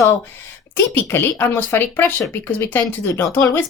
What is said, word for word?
So typically atmospheric pressure, because we tend to do, not always,